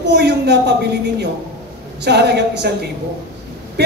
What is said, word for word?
po yung napabili ninyo sa halagang isang libo.